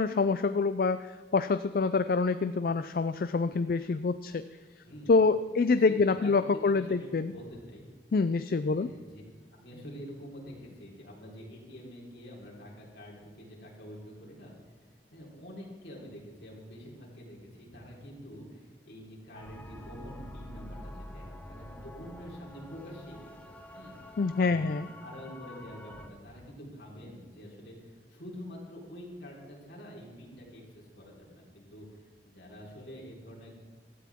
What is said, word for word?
সমস্যাগুলো বা অসচেতনতার কারণে কিন্তু মানুষ সমস্যার সম্মুখীন বেশি হচ্ছে। তো এই যে দেখবেন আপনি লক্ষ্য করলে একটু দেখবেন বলতে চাই। হুম, নিশ্চয়ই বলুন। জি, আমি আসলে এরকমও দেখেছি যে আমরা যে এটিএম এ গিয়ে আমরা টাকা কার্ড ঢুকিয়ে যে টাকা উইথড্র করি না? হ্যাঁ, অনেককে আমি দেখেছি এবং বেশিরভাগকে দেখেছি তারা কিন্তু এই যে কার্ডের যে গোপন পিন নাম্বারটা যে দেয়, তারা কিন্তু অন্যের সামনে প্রকাশ্যেই দেয়। হ্যাঁ? উম হ্যাঁ, মানে হ্যাঁ। আড়াল করে দেওয়ার ব্যাপারটা। তারা কিন্তু ভাবেন যে আসলে শুধুমাত্র ওই কার্ডটা ছাড়া এই পিনটাকে অ্যাক্সেস করা যাবে না। কিন্তু যারা আসলে এ ধরনের